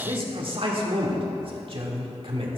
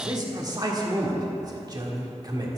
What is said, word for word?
This precise moment is a journey commenced.